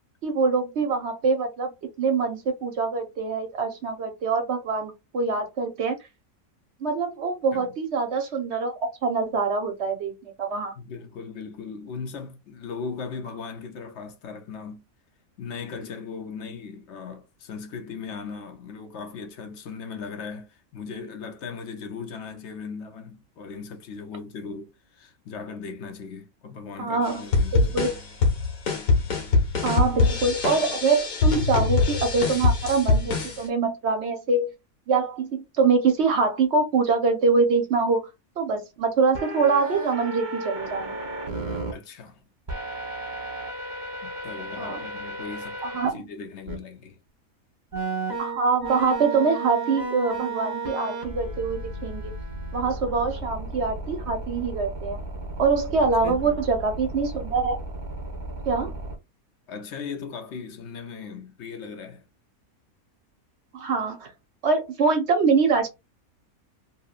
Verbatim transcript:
कि वो लोग भी वहाँ पे मतलब इतने मन से पूजा करते हैं, अर्चना करते हैं और भगवान को याद करते हैं। मतलब वो बहुत ही ज्यादा सुंदर और अच्छा नजारा होता है देखने का वहाँ। बिल्कुल बिल्कुल, उन सब लोगों का भी भगवान की तरफ आस्था रखना, नए कल्चर को, नई अ, संस्कृति में आना मेरे को काफी अच्छा सुनने में लग रहा है। मुझे लगता है मुझे जरूर जाना चाहिए वृंदावन, और इन सब चीजों को जरूर जाकर देखना चाहिए और भगवान का हाँ आशीर्वाद लेना बिल्कुल। चाहिए। हाँ बिल्कुल, और अगर तुम चाहो कि अगर तुम्हारा मन हो कि तुम्हें मथुरा में ऐसे, या किसी तुम्हें किसी हाथी को पूजा करते हुए देखना हो, तो बस मथुरा से थोड़ा आगे रमन रेती चले जाना। अच्छा, तो वहां हाँ। पर मेरे को ये सब हाँ। चीजें देखने को मिलेंगी। हाँ वहां पे तुम्हें हाथी अ, भगवान की आरती करते हुए दिखेंगे। वहां सुबह और शाम की आरती हाथी ही करते हैं। और उसके अलावा वो जगह भी इतनी सुंदर है। क्या? अच्छा, ये तो काफी सुनने में प्रिय लग रहा है। हाँ। और वो एकदम मिनी